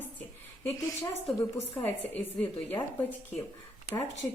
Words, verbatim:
яке часто випускається із виду як батьків, так чи